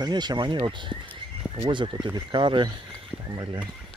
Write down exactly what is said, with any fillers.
В дальнейшем они вот возят вот эти кары там, или